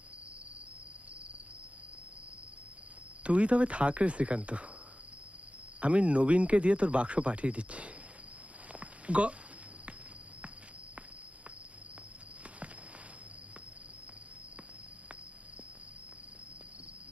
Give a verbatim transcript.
তুই তবে থাক রে শ্রীকান্ত, আমি নবীনকে দিয়ে তোর বাক্স পাঠিয়ে দিচ্ছি।